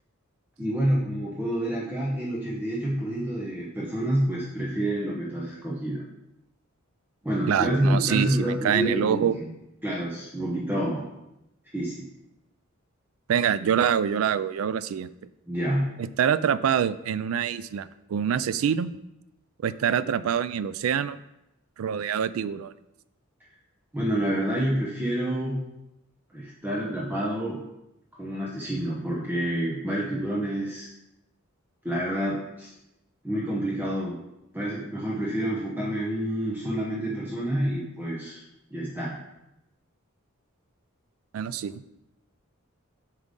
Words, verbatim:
Y bueno, como puedo ver acá, el ochenta y ocho por ciento de personas pues prefieren lo que tú has escogido. Bueno, Claro, ¿sabes? Me no, parece sí, sí me cae en el debatible ojo. porque, claro, es un poquito difícil. Venga, yo la hago, yo la hago, yo hago la siguiente. Ya. Estar atrapado en una isla con un asesino o estar atrapado en el océano rodeado de tiburones. Bueno, la verdad yo prefiero estar atrapado con un asesino porque varios tiburones, la verdad, muy complicado. Pues mejor prefiero enfocarme en un solamente persona y pues ya está. Bueno, sí.